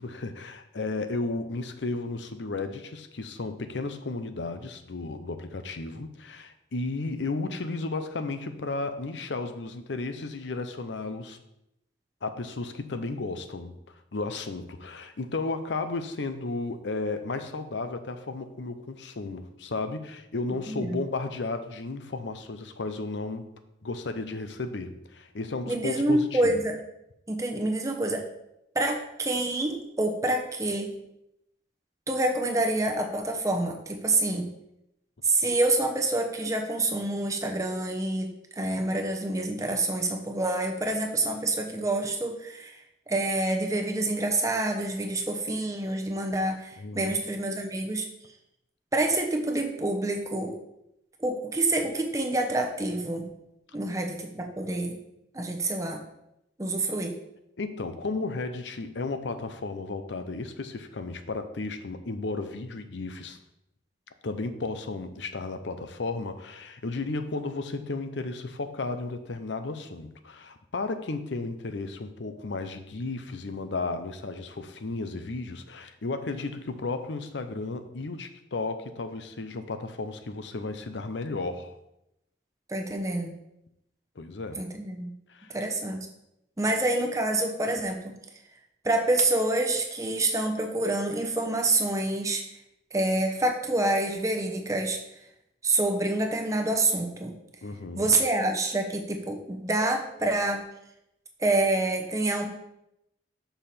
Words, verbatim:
É, eu me inscrevo nos subreddits, que são pequenas comunidades do, do aplicativo, e eu utilizo basicamente para nichar os meus interesses e direcioná-los a pessoas que também gostam do assunto. Então eu acabo sendo é, mais saudável até a forma como eu consumo, sabe? Eu não sou Uhum. bombardeado de informações as quais eu não gostaria de receber. Esse é um dos Me diz pontos uma positivos. coisa, entendi, me diz uma coisa, para quem ou para que tu recomendaria a plataforma? Tipo assim, se eu sou uma pessoa que já consumo o Instagram e é, a maioria das minhas interações são por lá, eu, por exemplo, sou uma pessoa que gosto é, de ver vídeos engraçados, vídeos fofinhos, de mandar memes Uhum. para os meus amigos. Para esse tipo de público, o, o que, se- o que tem de atrativo no Reddit para poder a gente, sei lá, usufruir? Então, como o Reddit é uma plataforma voltada especificamente para texto, embora vídeo e GIFs também possam estar na plataforma, eu diria quando você tem um interesse focado em um determinado assunto. Para quem tem um interesse um pouco mais de GIFs e mandar mensagens fofinhas e vídeos, eu acredito que o próprio Instagram e o TikTok talvez sejam plataformas que você vai se dar melhor. Tô entendendo, Pois é. tô entendendo. Interessante. Mas aí, no caso, por exemplo, para pessoas que estão procurando informações é, factuais, verídicas sobre um determinado assunto, você Uhum. acha que, tipo, dá para ganhar